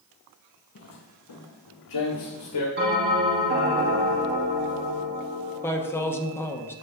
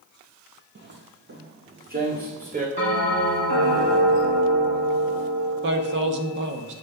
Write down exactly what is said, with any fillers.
James Stewart. Five thousand pounds.